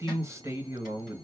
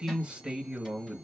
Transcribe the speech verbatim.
Teens stayed along with